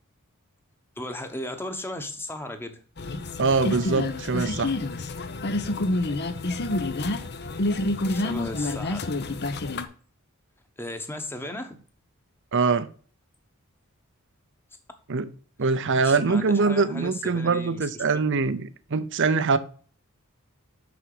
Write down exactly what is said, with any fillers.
تبقى الح... يعتبر شبه الصحراء كده. اه بالظبط شبه الصحراء. Para su comodidad y seguridad, les recordamos guardar su equipaje de... اسمها السافانا؟ اه. والحيوان ممكن برضه ممكن برضه تسألني ممكن تسألني حق